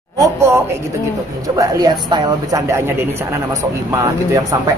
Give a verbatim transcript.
Opo kayak gitu-gitu. Coba lihat style bercandaannya Denny Caknan sama Soimah gitu yang sampai